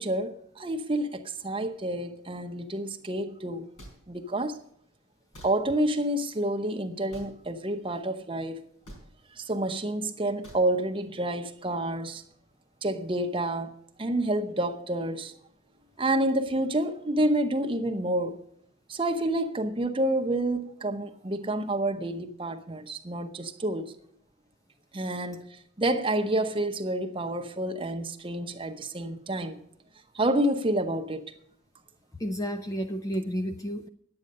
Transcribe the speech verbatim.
I feel excited and little scared too because automation is slowly entering every part of life. So machines can already drive cars, check data, and help doctors. And in the future, they may do even more. So I feel like computer will come become our daily partners, not just tools. And that idea feels very powerful and strange at the same time. How do you feel about it? Exactly, I totally agree with you.